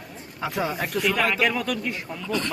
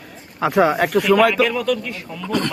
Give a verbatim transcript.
আচ্ছা একটা সময় আগের মতন কি সম্ভব?